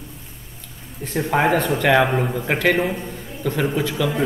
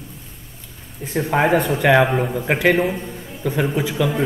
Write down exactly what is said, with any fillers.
इससे फ़ायदा सोचा है आप लोगों का। इकट्ठे लूँ तो फिर कुछ कम